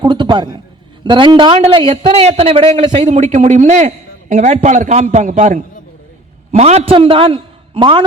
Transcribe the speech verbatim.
கொடுத்து பாருங்க. இந்த ரெண்டு ஆண்டுல எத்தனை எத்தனை விடயங்களை செய்து முடிக்க முடியும்னு எங்க வேட்பாளர் காமிப்பாங்க பாருங்க. மாற்றம் தான் மாணவ